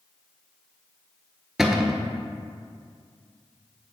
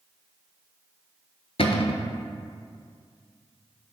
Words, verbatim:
(no speech)